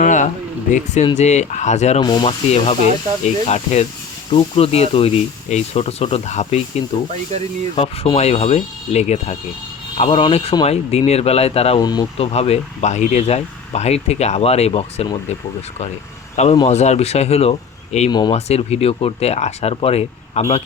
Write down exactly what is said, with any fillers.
আপনারা দেখছেন যে হাজারো মৌমাছি এভাবে এই কাঠের টুকরো দিয়ে তৈরি এই ছোট ছোট ধাপেই কিন্তু সব সময় এভাবে লেগে থাকে। আবার অনেক সময় দিনের বেলায় তারা উন্মুক্তভাবে বাহিরে যায়, বাহির থেকে আবার এই বক্সের মধ্যে প্রবেশ করে। তবে মজার বিষয় হলো এই মৌমাছির ভিডিও করতে আসার পরে আমরা